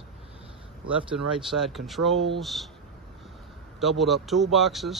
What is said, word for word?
left and right side controls, doubled up toolboxes.